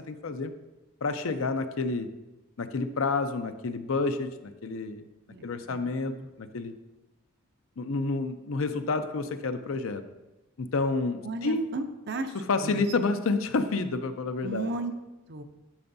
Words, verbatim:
tem que fazer para chegar naquele, naquele prazo, naquele budget, naquele, naquele orçamento, naquele, no, no, no resultado que você quer do projeto. Então, Olha, sim, isso fantástico facilita isso. bastante a vida, para falar a verdade. Muito.